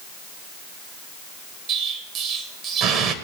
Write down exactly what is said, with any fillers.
(no speech)